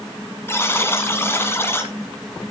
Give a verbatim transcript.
(no speech)